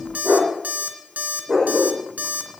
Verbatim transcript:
(no speech)